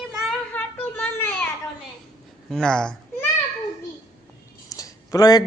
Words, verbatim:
મારા હાટુ મને યાર ને ના ના પૂછી પેલો એક